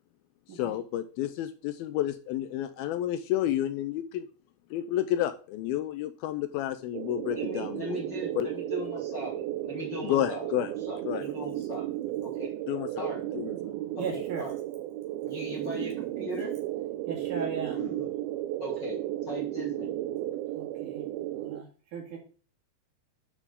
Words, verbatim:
So, but this is this is what it's, and, and, and I'm going to show you, and then you can you can look it up, and you you'll come to class and we'll break it down. Let me do but, let me do a massage. Let me do a go massage. Go ahead, go ahead, go ahead. Let me do a massage. Okay. Do a massage. All right. Do a massage. Okay. Yeah, sure. Right. You you by your computer? Yes, sure I am. Okay. Type Disney. Okay. Hold on. Search it.